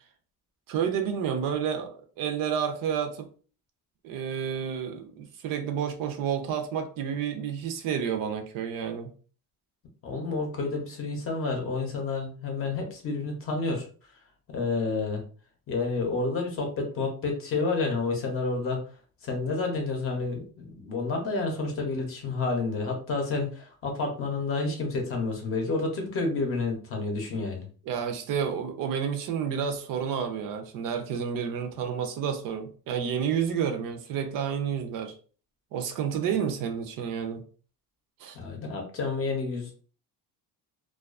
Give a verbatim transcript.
Köyde bilmiyorum, böyle elleri arkaya atıp e, sürekli boş boş volta atmak gibi bir, bir his veriyor bana köy yani. Oğlum o köyde bir sürü insan var. O insanlar hemen hepsi birbirini tanıyor. Ee, Yani orada bir sohbet muhabbet şey var yani o insanlar orada sen ne zannediyorsun hani onlar da yani sonuçta bir iletişim halinde. Hatta sen apartmanında hiç kimseyi tanımıyorsun belki. Orada tüm köy birbirini tanıyor düşün yani. Ya işte o, o benim için biraz sorun abi ya. Şimdi herkesin birbirini tanıması da sorun. Ya yeni yüz görmüyorsun. Sürekli aynı yüzler. O sıkıntı değil mi senin için yani? Yani ne yapacağım yeni yüz